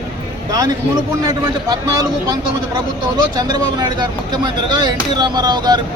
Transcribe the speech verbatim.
దానికి మునుపున్నటువంటి పద్నాలుగు పంతొమ్మిది ప్రభుత్వంలో చంద్రబాబు నాయుడు గారు ముఖ్యమంత్రిగా ఎన్టీ రామారావు గారి